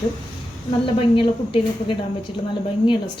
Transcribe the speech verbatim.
നല്ല ഭംഗിയുള്ള കുട്ടികൾക്കൊക്കെ ഇടാൻ പറ്റിയിട്ടുള്ള നല്ല ഭംഗിയുള്ള സ്റ്റൈൽ